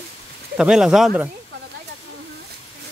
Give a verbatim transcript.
¿También la Sandra?